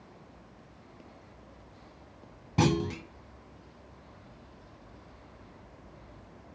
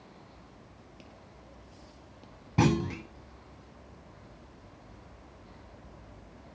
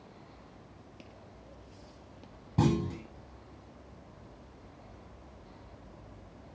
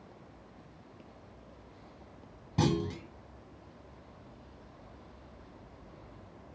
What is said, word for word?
(no speech)